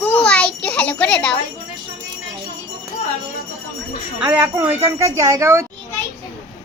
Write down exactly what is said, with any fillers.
আর এখন ওইখানকার জায়গাও